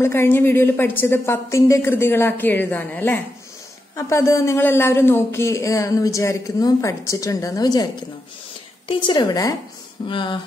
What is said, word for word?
നമ്മൾ കഴിഞ്ഞ വീഡിയോയിൽ പഠിച്ചത് പത്തിന്റെ കൃതികളാക്കി എഴുതാന് അല്ലെ. അപ്പൊ അത് നിങ്ങൾ എല്ലാവരും നോക്കി എന്ന് വിചാരിക്കുന്നു, പഠിച്ചിട്ടുണ്ടെന്ന് വിചാരിക്കുന്നു. ടീച്ചർ ഇവിടെ